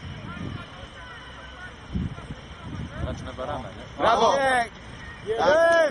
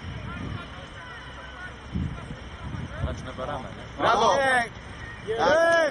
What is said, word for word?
Zacznę barana, nie? Brawo! Tak.